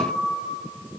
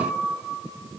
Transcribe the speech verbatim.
(no speech)